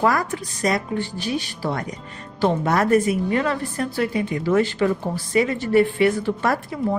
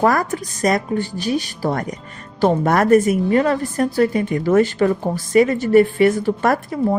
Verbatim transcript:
quatro séculos de história, tombadas em mil novecentos e oitenta e dois pelo Conselho de Defesa do Patrimônio